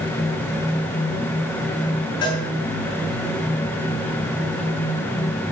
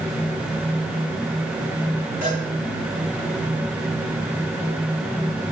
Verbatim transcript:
(no speech)